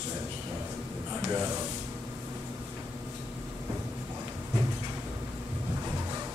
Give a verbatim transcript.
I got